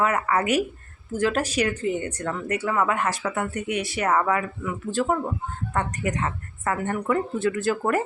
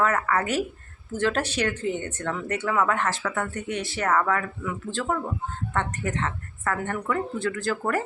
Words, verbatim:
আর আগেই পুজোটা সেরে ধুয়ে গেছিলাম, দেখলাম আবার হাসপাতাল থেকে এসে আবার পুজো করব, তার থেকে থাক স্নান ধান করে পুজো টুজো করে